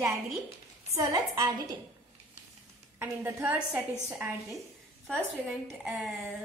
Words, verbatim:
Agree? So let's add it in. I mean the third step is to add it in. First we're going to uh,